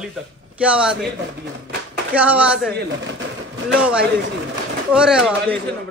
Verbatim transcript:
क्या बात है, क्या बात है। लो भाई देखिए, और है